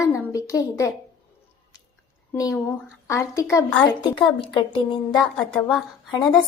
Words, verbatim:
ನಂಬಿಕೆ ಇದೆ. ನೀವು ಆರ್ಥಿಕ ಆರ್ಥಿಕ ಬಿಕ್ಕಟ್ಟಿನಿಂದ ಅಥವಾ ಹಣದ